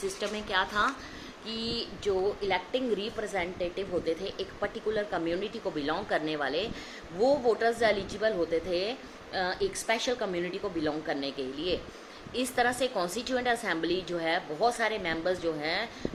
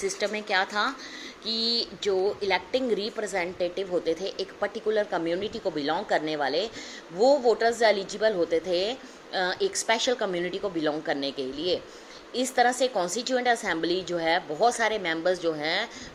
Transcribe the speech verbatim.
System में क्या था कि जो इलेक्टिंग रिप्रेजेंटेटिव होते थे एक पर्टिकुलर कम्युनिटी को बिलोंग करने वाले, वो वोटर्स एलिजिबल होते थे एक स्पेशल कम्युनिटी को बिलोंग करने के लिए। इस तरह से कॉन्स्टिट्यूएंट असेंबली जो है बहुत सारे मेंबर्स जो हैं